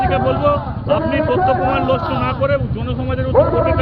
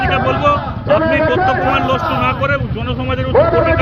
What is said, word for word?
বলবো আপনি তথ্য প্রমাণ নষ্ট না করে জনসমাজের